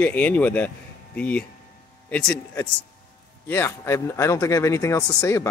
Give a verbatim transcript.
Anua, the the it's it's yeah. I have, I don't think I have anything else to say about it.